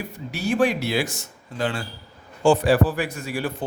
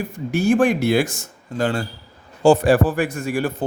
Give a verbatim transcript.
if d by dx എന്താണ് of f of x is equal to